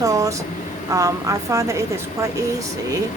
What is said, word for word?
because um, I find that it is quite easy